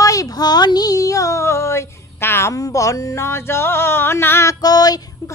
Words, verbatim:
ঐ ভনী ঐ কাম বন নজনাকৈ